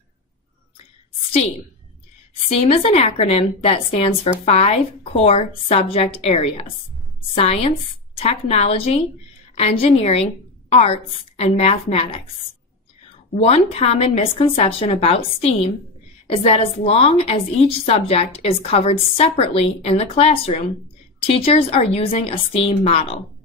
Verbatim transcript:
STEAM. STEAM is an acronym that stands for five core subject areas: science, technology, engineering, arts, and mathematics. One common misconception about STEAM is that as long as each subject is covered separately in the classroom, teachers are using a STEAM model.